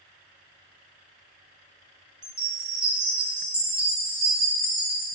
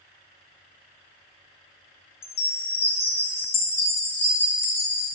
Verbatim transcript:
(no speech)